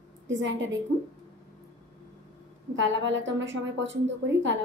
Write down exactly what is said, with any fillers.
ডিজাইনটা দেখুন। গালাওয়ালা তো আমরা সবাই পছন্দ করি, গালা